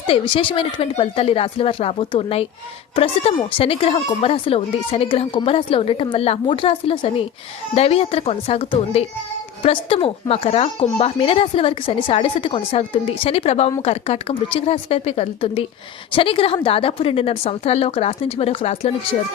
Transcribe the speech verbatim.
విశేషమైనటువంటి ఫలితాలు ఈ రాశుల వారు రాబోతున్నాయి. ప్రస్తుతము శనిగ్రహం కుంభరాశిలో ఉంది. శనిగ్రహం కుంభరాశిలో ఉండటం వల్ల మూడు రాశుల్లో శని దైవయాత్ర కొనసాగుతూ ఉంది. ప్రస్తుతము మకర, కుంభ, మీనరాశుల వారికి శని సాడేసతి కొనసాగుతుంది. శని ప్రభావం కర్కాటకం, వృశ్చిక రాశి వారిపై కదులుతుంది. శనిగ్రహం దాదాపు రెండున్నర సంవత్సరాల్లో ఒక రాశి నుంచి మరొక రాశిలోనికి చేరుతుంది.